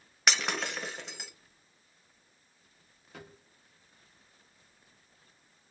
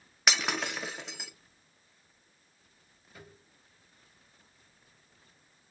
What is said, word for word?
(no speech)